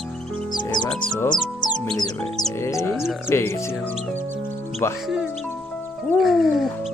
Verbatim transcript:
এবার সব মিলে যাবে। এই পেয়ে গেছি। বাহ।